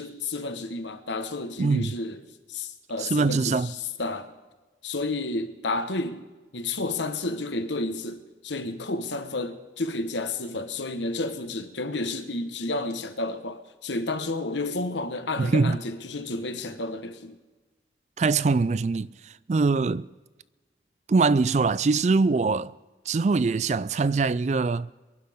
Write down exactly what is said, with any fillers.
四分之一嘛，答错的几率是、嗯、呃四分之三，所以答对你错三次就可以对一次，所以你扣三分就可以加四分，所以你的正负值永远是一，只要你抢到的话。所以当时候我就疯狂的按那个按键，就是准备抢到那个题。太聪明了，兄弟。呃，不瞒你说啦，其实我之后也想参加一个